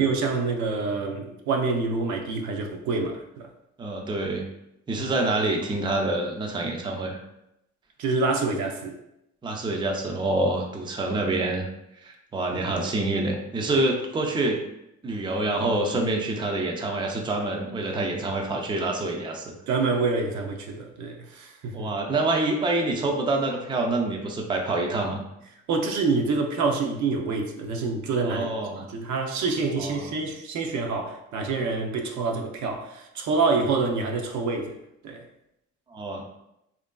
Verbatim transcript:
没有像那个外面你如果买第一排就很贵嘛，对吧？呃，对，你是在哪里听他的那场演唱会？就是拉斯维加斯。拉斯维加斯哦，赌城那边，哇，你好幸运呢！你是过去旅游，然后顺便去他的演唱会，还是专门为了他演唱会跑去拉斯维加斯？专门为了演唱会去的，对。哇，那万一万一你抽不到那个票，那你不是白跑一趟吗？哦，就是你这个票是一定有位置的，但是你坐在哪里不知道，哦就是他事先已经先哦，先先选好哪些人被抽到这个票，抽到以后呢，你还在抽位置，对。哦，